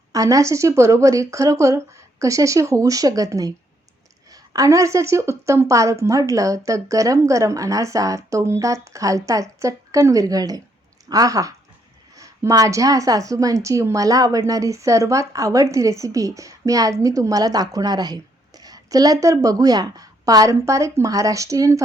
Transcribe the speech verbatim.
अनारसाची बरोबरी खरोखर कशाशी होऊच शकत नाही. अनारसाचे उत्तम पारख म्हटलं तर गरम गरम अनारसा तोंडात घालताच चटकन विरघळणे. आहा, माझ्या सासूबाईंची मला आवडणारी सर्वात आवडती रेसिपी मी आज मी तुम्हाला दाखवणार आहे. चला तर बघूया पारंपरिक महाराष्ट्रीयन